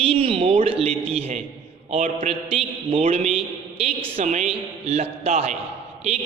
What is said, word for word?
तीन मोड़ लेती है और प्रत्येक मोड़ में एक समय लगता है। एक